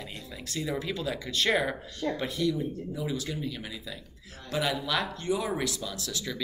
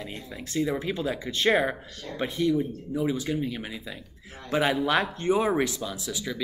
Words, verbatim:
anything. See, there were people that could share, sure. but he would nobody was giving him anything. Right. But I liked your response, sister.